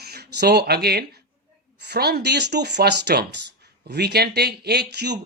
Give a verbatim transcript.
So again, from these two first terms, we can take a cube